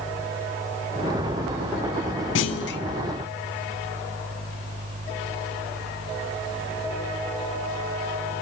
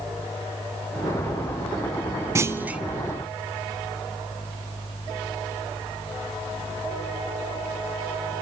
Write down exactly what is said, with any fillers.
(no speech)